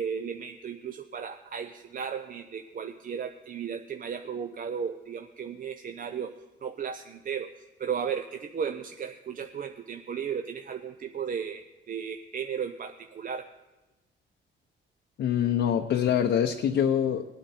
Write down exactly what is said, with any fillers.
elemento incluso para aislarme de cualquier actividad que me haya provocado, digamos que un escenario no placentero. Pero a ver, ¿qué tipo de música escuchas tú en tu tiempo libre? ¿Tienes algún tipo de, de género en particular? Mm, No, pues la verdad es que yo